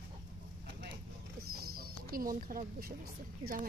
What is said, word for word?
কি মন খারাপ বসে বসে জামাই